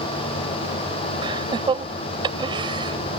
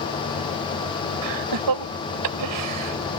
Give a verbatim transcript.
(no speech)